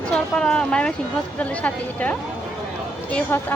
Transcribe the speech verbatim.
চরপাড়া ময়মনসিংহ হসপিটালের সাথে এটা এই